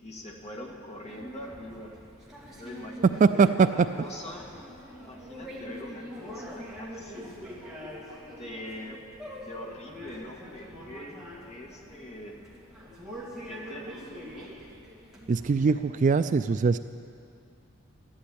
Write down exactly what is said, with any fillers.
Y se fueron corriendo arriba. Yo imagínate una cosa, imagínate ver una cosa así de, de horrible, ¿no? Este, es que viejo, ¿qué haces? O sea,